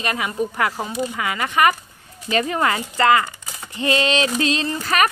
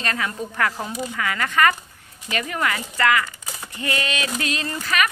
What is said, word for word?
การทำปลูกผักของภูผานะครับเดี๋ยวพี่หวานจะเทดินครับ